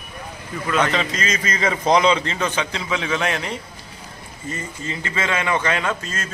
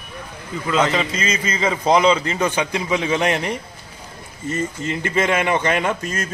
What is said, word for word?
ఇప్పుడు అతను పీవీపీ గారి ఫాలోవర్. దీంట్లో సత్యనపల్లి వినయ్ అని ఈ ఇంటి పేరు ఆయన ఒక ఆయన పీవీపీ